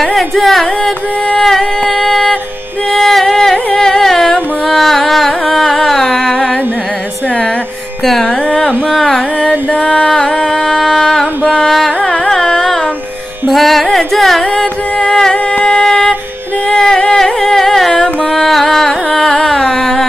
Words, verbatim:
ಮಾನಸ ಕಮಲಾಂಬಾಂ ಭಜ